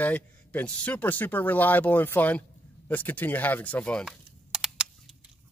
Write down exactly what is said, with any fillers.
Okay, been super, super reliable and fun. Let's continue having some fun.